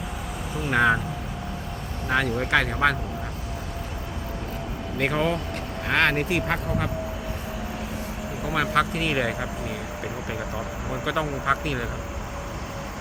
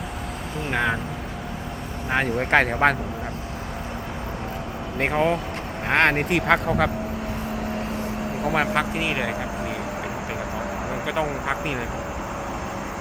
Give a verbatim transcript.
ทุ่งนานาอยู่ใกล้ๆแถวบ้านผมนะครับนี่เขาอ่านี่ที่พักเขาครับนี่เขามาพักที่นี่เลยครับนี่เป็นเขาเป็นกระต๊อบมันก็ต้องพักนี่เลยครับ